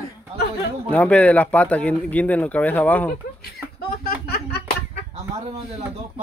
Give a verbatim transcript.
No, hombre, de las patas, guínden la cabeza abajo. Amárrenos de las dos patas.